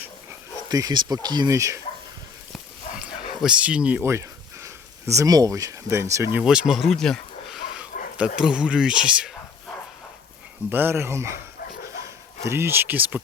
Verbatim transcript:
Тихий, спокійний осінній, ой, зимовий день. Сьогодні восьме грудня. Так прогулюючись берегом, річки, спокійно.